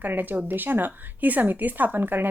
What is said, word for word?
करण्याच्या उद्देशानं ही समिती स्थापन करण्यात